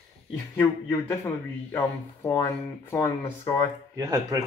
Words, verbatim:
You, you, you'll definitely be um, flying, flying in the sky. Yeah,